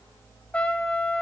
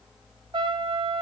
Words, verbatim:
(no speech)